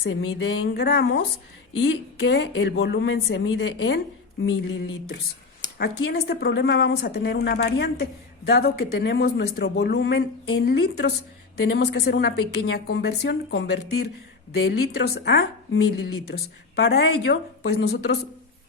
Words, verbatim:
se mide en gramos y que el volumen se mide en mililitros. Aquí en este problema vamos a tener una variante, dado que tenemos nuestro volumen en litros, tenemos que hacer una pequeña conversión, convertir de litros a mililitros. Para ello, pues nosotros